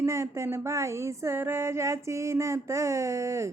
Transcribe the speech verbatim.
नतन बाई सरजाची नत